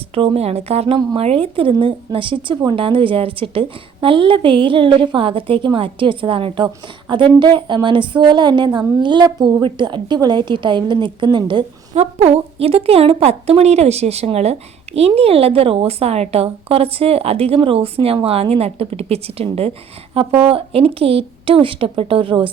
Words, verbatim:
സ്ട്രോമയാണ്. കാരണം മഴയത്തിരുന്ന് നശിച്ചു പോണ്ടാന്ന് വിചാരിച്ചിട്ട് നല്ല വെയിലുള്ളൊരു ഭാഗത്തേക്ക് മാറ്റി വെച്ചതാണ് കേട്ടോ. അതെൻ്റെ മനസ്സുപോലെ തന്നെ നല്ല പൂവിട്ട് അടിപൊളിയായിട്ട് ഈ ടൈമിൽ നിൽക്കുന്നുണ്ട്. അപ്പോൾ ഇതൊക്കെയാണ് പത്ത് മണിയുടെ വിശേഷങ്ങൾ. ഇനിയുള്ളത് റോസാണ് കേട്ടോ. കുറച്ച് അധികം റോസ് ഞാൻ വാങ്ങി നട്ട് പിടിപ്പിച്ചിട്ടുണ്ട്. അപ്പോൾ എനിക്ക് ഏറ്റവും ഇഷ്ടപ്പെട്ട ഒരു റോസ്